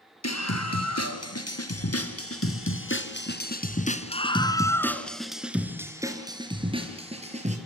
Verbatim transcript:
(no speech)